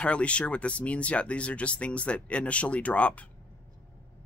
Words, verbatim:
entirely sure what this means yet. These are just things that initially drop.